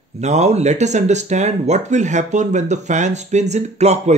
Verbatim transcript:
Now let us understand what will happen when the fan spins in clockwise